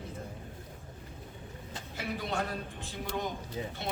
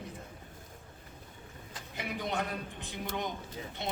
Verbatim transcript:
행동하는 중심으로 예.